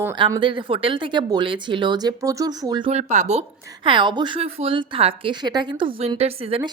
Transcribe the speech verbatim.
আমাদের হোটেল থেকে বলেছিল যে প্রচুর ফুল টুল পাবো। হ্যাঁ, অবশ্যই ফুল থাকে, সেটা কিন্তু উইন্টার সিজনে